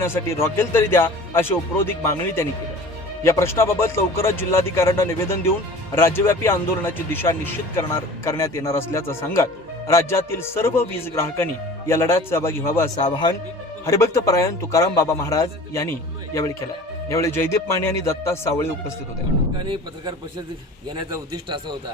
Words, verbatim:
साठी रॉकेल तरी द्या अशी उपरोधिक मागणी त्यांनी केली। या प्रश्नाबाबत लवकरच जिल्हाधिकाऱ्यांना निवेदन देऊन राज्यव्यापी आंदोलनाची दिशा निश्चित करणार करण्यात येणार असल्याचं सांगत राज्यातील सर्व वीज ग्राहकांनी या लढ्यात सहभागी व्हावं असं आवाहन हरिभक्त परायण तुकाराम बाबा महाराज यांनी यावेळी केलं। यावेळी जयदीप माने आणि दत्ता सावळे उपस्थित होते। पत्रकार परिषद घेण्याचा उद्दिष्ट असा होता